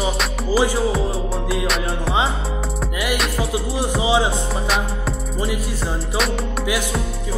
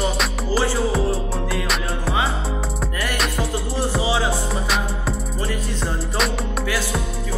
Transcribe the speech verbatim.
Hoje eu, eu andei olhando lá, né? E falta duas horas para estar monetizando. Então peço que